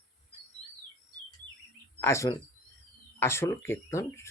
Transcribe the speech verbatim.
আসুন আসল কীর্তন